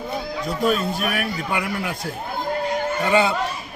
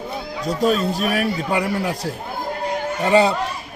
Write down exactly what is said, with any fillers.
যত engineering department আছে তারা